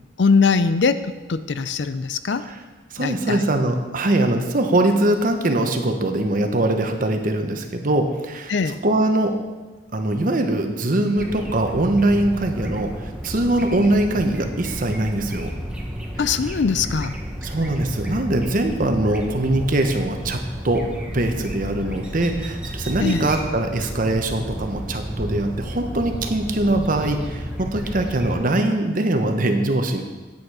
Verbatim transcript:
オンラインでと取ってらっしゃるんですか？そうですそうです。あの、はい、あの、実は法律関係のお仕事で今雇われて働いてるんですけど、ええ。そこはあの、あの、いわゆる Zoom とかオンライン会議、あの、通話のオンライン会議が一切ないんですよ。あ、そうなんですか。そうなんです。なので全般のコミュニケーションはチャットベースでやるので、そうですね、何かええ。あったらエスカレーションとかもチャットでやって、本当に緊急な場合の時だけあの ライン 電話で上司